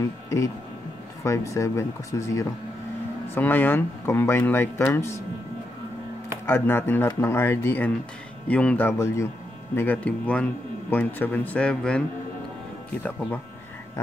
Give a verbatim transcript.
eight five seven equals to zero. So ngayon, combine like terms, add natin lahat ng R D and yung W. Negative one point seven seven, kita ko ba?